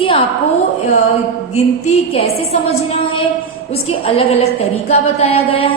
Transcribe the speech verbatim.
आपको गिनती कैसे समझना है उसकी अलग अलग तरीका बताया गया है।